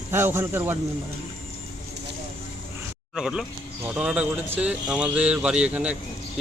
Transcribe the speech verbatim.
হ্যাঁ, ওখানকার ward member. ঘটলো ঘটনাটা ঘটেছে আমাদের বাড়ি এখানে